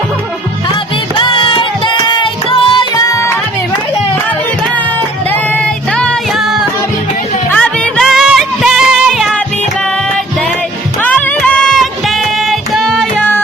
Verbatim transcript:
Happy birthday to you. Happy birthday. Happy birthday to you. Happy birthday. Happy birthday. Happy birthday. Happy birthday to you.